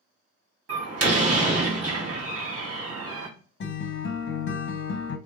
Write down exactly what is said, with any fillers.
(no speech)